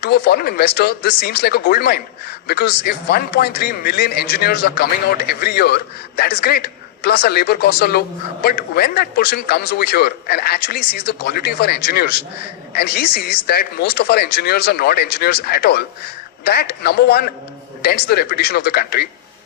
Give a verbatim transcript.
To a foreign investor, this seems like a gold mine, because if one point three million engineers are coming out every year, that is great. Plus our labor costs are low. But when that person comes over here and actually sees the quality of our engineers, and he sees that most of our engineers are not engineers at all, that number one dents the reputation of the country.